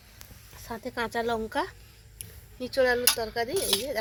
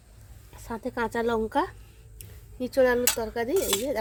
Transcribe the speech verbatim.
সাথে কাঁচা লঙ্কা, ইঁচড় আলুর তরকারি। এই যে